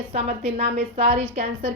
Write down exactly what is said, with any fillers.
समर्थना में सारी कैंसर